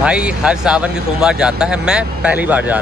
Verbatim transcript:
भाई हर सावन के सोमवार जाता है, मैं पहली बार जा रहा हूँ।